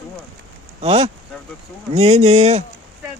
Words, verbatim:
А? Це в Доцуга? Ні, ні. Це